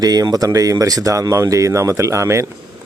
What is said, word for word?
യും പുത്രൻ്റെയും പരിശുദ്ധാത്മാവിൻ്റെയും നാമത്തിൽ ആമേൻ.